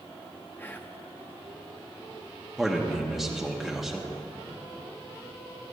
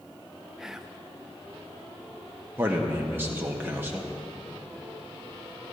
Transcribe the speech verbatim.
Pardon me, Missus Oldcastle.